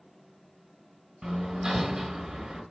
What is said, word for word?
(no speech)